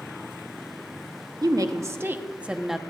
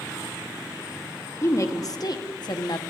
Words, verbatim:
You make a mistake, said another.